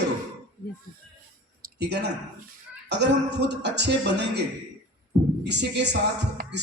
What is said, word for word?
ठीक है ना। अगर हम खुद अच्छे बनेंगे, इसी के साथ